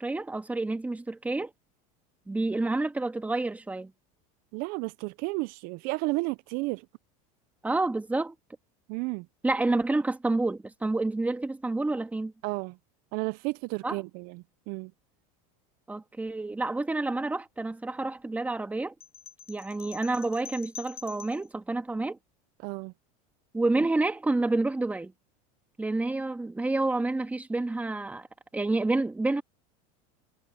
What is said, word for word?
مصريه، او سوري ان انت مش تركيه، بي- المعامله بتبقى بتتغير شويه. لا بس تركيا مش في اغلى منها كتير. اه بالظبط. امم لا انا بتكلم كاسطنبول. اسطنبول، انت نزلتي في اسطنبول ولا فين؟ اه انا لفيت في تركيا اه كمان. امم اوكي. لا بصي، انا لما انا رحت، انا الصراحه رحت بلاد عربيه. يعني انا بابايا كان بيشتغل في عمان، سلطنه عمان، اه ومن هناك كنا بنروح دبي، لان هي هي وعمان ما فيش بينها، يعني بين بينها